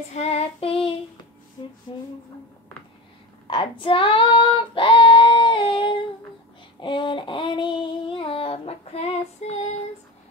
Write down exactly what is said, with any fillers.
happy. Mm-hmm. I don't fail in any of my classes.